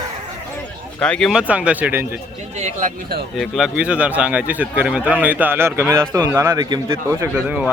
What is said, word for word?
काय किंमत सांगता शेड्यांची? एक लाख वीस हजार एक लाख वीस हजार सांगायचे शेतकरी मित्रांनो. इथं आल्यावर कमी जास्त होऊन जाणार आहे किमतीत, पाहू शकता तुम्ही.